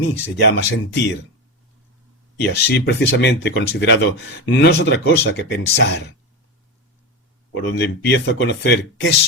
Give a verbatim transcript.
mí se llama sentir. Y así precisamente considerado no es otra cosa que pensar. Por donde empiezo a conocer qué soy.